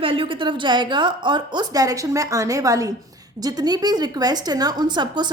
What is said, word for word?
value की तरफ जाएगा और उस डायरेक्शन में आने वाली जितनी भी रिक्वेस्ट है ना उन सबको